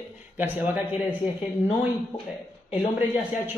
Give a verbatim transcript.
García Vaca quiere decir es que no el hombre ya se ha hecho